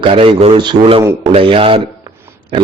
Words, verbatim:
கரைகொள் சூலம் உடையார்